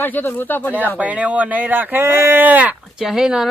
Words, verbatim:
તો લોચા પડી જાય. પૈણેવો નહીં રાખે. ચહે ના